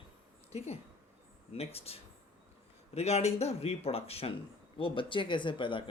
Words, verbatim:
ठीक है। Next, regarding the reproduction, वो बच्चे कैसे पैदा